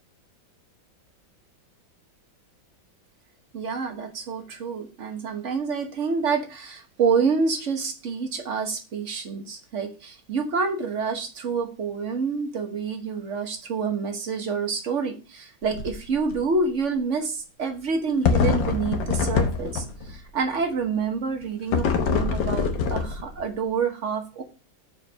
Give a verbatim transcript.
Yeah, that's so true. And sometimes I think that poems just teach us patience. Like, you can't rush through a poem the way you rush through a message or a story. Like, if you do, you'll miss everything hidden beneath the surface. And I remember reading a poem about a, h- a door half open